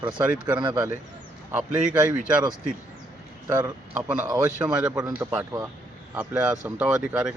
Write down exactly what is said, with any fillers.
प्रसारित करण्यात आले। आपलेही काही विचार असतील तर आपण अवश्य माझ्यापर्यंत पाठवा। आपल्या समतावादी कार्य